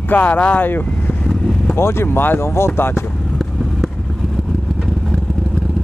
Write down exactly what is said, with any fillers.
Caralho. Bom demais, vamos voltar, tio.